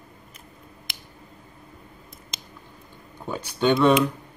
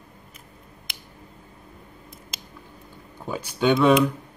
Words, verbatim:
Quite stable.